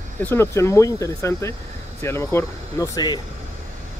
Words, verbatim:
Es una opción muy interesante. Si a lo mejor, no sé,